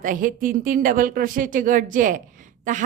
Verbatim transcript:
तर हे तीन तीन डबल क्रोशेचे गट जे आहे